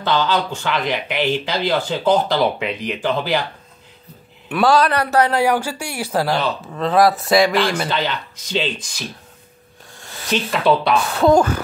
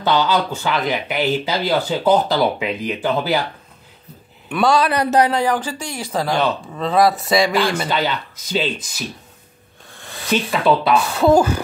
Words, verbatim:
Tää on alkusarja, että ei tarvitse ole se kohtalopeli, että on vielä... Maanantaina ja onko se tiistaina? Joo. Ratse viimeinen. Tanska ja Sveitsi. Sitten katsotaan. Huh.